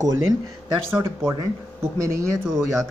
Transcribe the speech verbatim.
Colin, that's not important, book में नहीं है तो याद